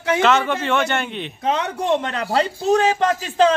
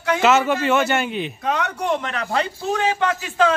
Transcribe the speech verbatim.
Cargo भी हो जाएंगी। कार्गो मेरा भाई पूरे पाकिस्तान